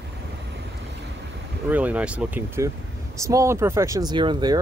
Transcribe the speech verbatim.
Really nice looking too. Small imperfections here and there.